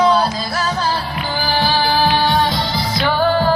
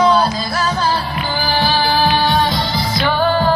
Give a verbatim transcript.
내가